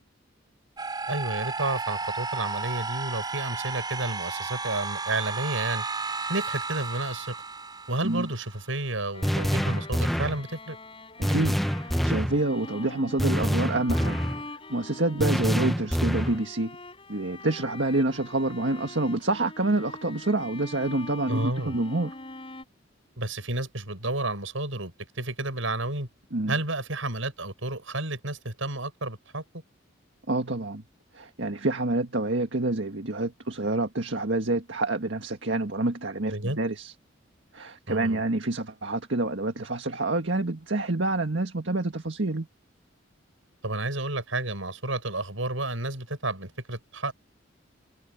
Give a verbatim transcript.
أيوه، يا ريت أعرف عن الخطوات العملية دي، ولو في أمثلة كده لمؤسسات إعم إعلامية يعني نجحت كده في بناء الثقة، وهل إمم. برضه الشفافية وتوضيح المصادر فعلًا بتفرق؟ أكيد الشفافية وتوضيح مصادر الأخبار أهم حاجة. مؤسسات بقى زي رويترز كده وبي بي سي بتشرح بقى ليه نشرت خبر معين أصلا وبتصحح كمان الأخطاء بسرعة، وده ساعدهم طبعا إنهم يثقوا آه. الجمهور. بس في ناس مش بتدوّر على المصادر وبتكتفي كده بالعناوين، مم. هل بقى في حملات أو طرق خلّت ناس تهتم أكتر بالتحقق؟ اه طبعا، يعني في حملات توعية كده زي فيديوهات قصيرة بتشرح بقى ازاي تحقق بنفسك يعني، وبرامج تعليمية في بجد؟ المدارس. كمان إمم. يعني في صفحات كده وأدوات لفحص الحقائق يعني بتسهل بقى على الناس متابعة التفاصيل. طب أنا عايز أقول لك حاجة، مع سرعة الأخبار بقى الناس بتتعب من فكرة التحقق.